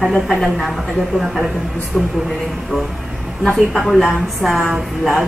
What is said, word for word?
Tagal-tagal na, matagal ko na talagang gustong bumili nito. Nakita ko lang sa vlog